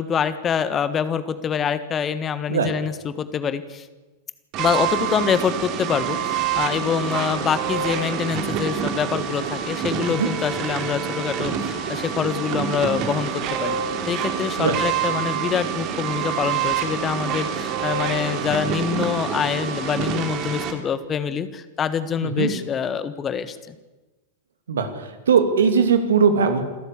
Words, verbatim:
Two আরেকটা আ ব্যবহার করতে পারি, আরেকটা এনে আমরা নিজেরা রাইট। ইনস্টল করতে পারি। বা অতটুকু আমরা এফোর্ড করতে পারবো। আ এবং আ বাকি যে মেইনটেন্যান্স এর যে ব্যাপারগুলো থাকে সেগুলো কিন্তু আসলে আমরা ছোটখাটো আ সে খরচগুলো আমরা বহন করতে পারি। সেই ক্ষেত্রে সরকার রাইট। একটা মানে বিরাট মুখ্য ভূমিকা পালন করেছে যেটা আমাদের আ মানে যারা নিম্ন আয়ের বা নিম্ন মধ্যবিত্ত আ ফ্যামিলি তাদের জন্য হু, বেশ হু। আ উপকারে এসছে। বাহ! তো এই যে, যে পুরো ব্যব